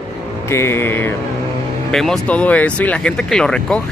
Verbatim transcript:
que vemos todo eso y la gente que lo recoge.